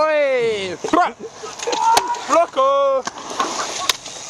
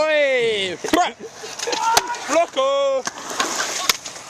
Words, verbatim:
Oi! Flocco!